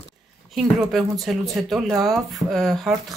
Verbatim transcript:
հինգ րոպե հունցելուց հետո լավ հարթ